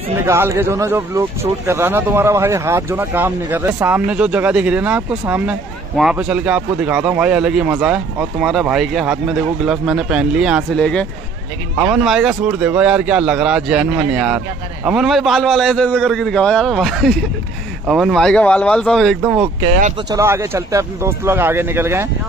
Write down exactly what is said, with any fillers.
निकाल के जो ना जो लोग शूट कर रहा है ना तुम्हारा भाई हाथ जो ना काम नहीं कर रहे। सामने जो जगह दिख रही है ना आपको सामने, वहाँ पे चल के आपको दिखाता हूँ भाई, अलग ही मजा है। और तुम्हारे भाई के हाथ में देखो ग्लव्स मैंने पहन लिए यहाँ से लेके। अमन भाई का सूट देखो यार क्या लग रहा है जेन्युइन यार। अमन भाई बाल वाल ऐसे ऐसे करके दिखाओ यार भाई। अमन भाई का बाल वाल सब एकदम ओके यार। तो चलो आगे चलते हैं, अपने दोस्त लोग आगे निकल गए।